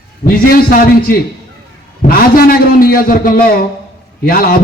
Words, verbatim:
విజయం సాధించి రాజానగరం నియోజకవర్గంలో ఇవాళ